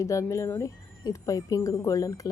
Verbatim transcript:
ಇದಾದ್ಮೇಲೆ ನೋಡಿ ಇದು ಪೈಪಿಂಗ್ ಗೋಲ್ಡನ್ ಕಲರ್